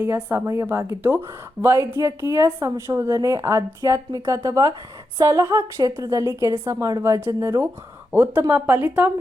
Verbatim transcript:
ಸಮಯವಾಗಿದ್ದು ವೈದ್ಯಕೀಯ ಸಂಶೋಧನೆ, ಆಧ್ಯಾತ್ಮಿಕ ಅಥವಾ ಸಲಹಾ ಕ್ಷೇತ್ರದಲ್ಲಿ ಕೆಲಸ ಮಾಡುವ ಜನರು ಉತ್ತಮ ಫಲಿತಾಂಶ